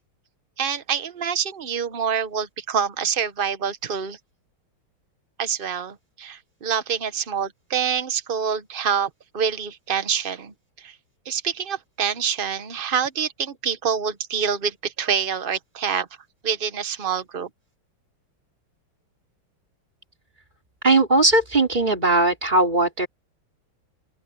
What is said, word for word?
And I imagine humor will become a survival tool as well. Laughing at small things could help relieve tension. Speaking of tension, how do you think people would deal with betrayal or theft within a small group? I am also thinking about how water